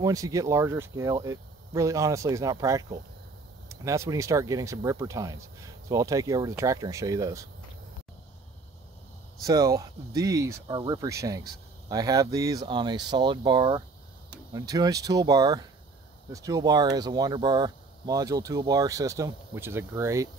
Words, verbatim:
once you get larger scale, it really honestly is not practical. And that's when you start getting some ripper tines. So I'll take you over to the tractor and show you those. So these are ripper shanks. I have these on a solid bar, on a two inch toolbar. This toolbar is a Wonder Bar module toolbar system, which is a great